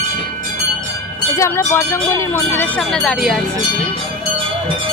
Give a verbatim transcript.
এই যে আমরা বজরংবলী মন্দিরের সামনে দাঁড়িয়ে আছি।